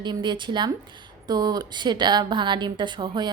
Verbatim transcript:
ডিম দিয়েছিলাম, তো সেটা ভাঙা ডিমটা সহই